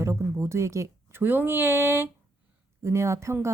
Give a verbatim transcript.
여러분 모두에게 조용히 해. 은혜와 평강